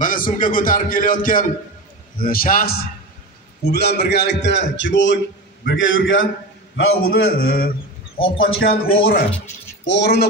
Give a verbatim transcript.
mana sumka ko'tarib kelayotgan shaxs u bilan birgalikda kinolog birga yurgan va uni olib qochgan o'g'ri o'g'rini